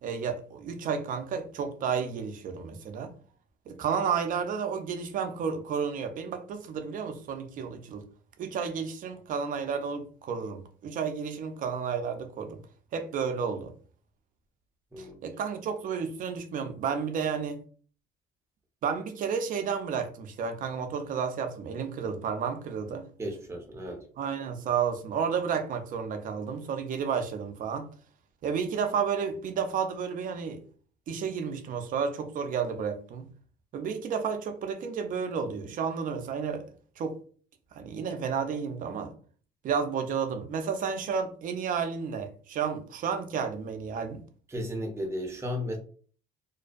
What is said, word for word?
E, ya üç ay kanka çok daha iyi gelişiyorum mesela. E, Kalan aylarda da o gelişmem kor- korunuyor. Benim bak nasıldır biliyor musun son iki yıl üç yıl? üç ay geliştiririm kalan aylarda onu korurum. üç ay geliştiririm kalan aylarda korurum. Hep böyle oldu. Hmm. E kanka çok da böyle üstüne düşmüyorum. Ben bir de yani ben bir kere şeyden bıraktım işte. Ben kanka motor kazası yaptım. Elim kırıldı, parmağım kırıldı. Geçmiş olsun, evet. Aynen sağ olsun. Orada bırakmak zorunda kaldım. Sonra geri başladım falan. Ya bir iki defa böyle bir defa da böyle bir hani işe girmiştim o sıralar. Çok zor geldi bıraktım. Ve bir iki defa çok bırakınca böyle oluyor. Şu anda da mesela yine çok hani yine fena değilimdi ama biraz bocaladım. Mesela sen şu an en iyi halin ne? Şu an şu anki halin mi en iyi halin? Kesinlikle değil. Şu an